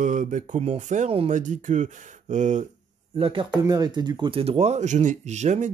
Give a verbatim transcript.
euh, ben, comment faire. On m'a dit que euh, la carte mère était du côté droit. Je n'ai jamais